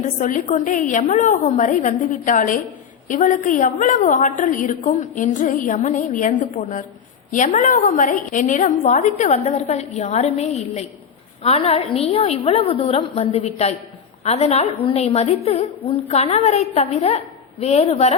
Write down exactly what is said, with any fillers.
என்று சொல்லிக்கொண்டே யமலோகம் வரை வந்துவிட்டாளே, இவளுக்கு எவ்வளவு ஆற்றல் இருக்கும் என்று யமனே வியந்து போனார். யமலோகம் வரை என்னிடம் வாதிட்டு வந்தவர்கள் யாருமே இல்லை. ஆனால் நீயோ இவ்வளவு தூரம் வந்துவிட்டாய். அதனால் உன்னை மதித்து உன் கணவரை தவிர வேறு வர